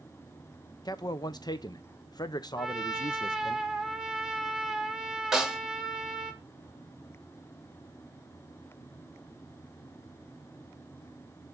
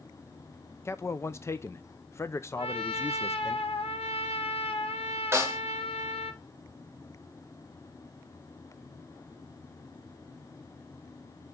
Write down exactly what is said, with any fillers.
Capua once taken, Frederick saw that it was useless and